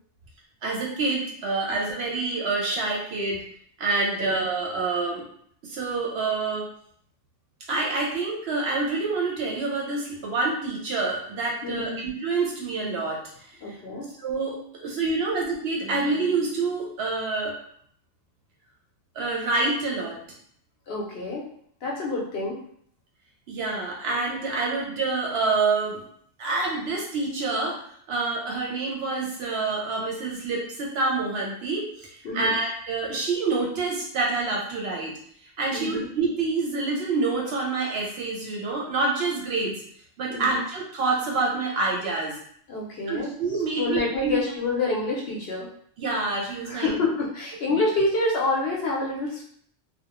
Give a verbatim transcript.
As a kid, uh, I was a very uh, shy kid, and uh, um, so uh, I, I think uh, I would really want to tell you about this one teacher that uh, Mm-hmm. influenced me a lot. Okay. So, so you know, as a kid, I really used to uh, uh, write a lot. Okay. That's a good thing. Yeah, and I would. Uh, uh, and this teacher, uh, her name was uh, uh, missus Lipsita Mohanty, Mm-hmm. and uh, she noticed that I love to write, and she would Mm-hmm. keep these little notes on my essays. You know, not just grades, but Mm-hmm. actual thoughts about my ideas. So Okay. she So made me let me guess, she was their English teacher. Yeah, she was my English teachers always have a little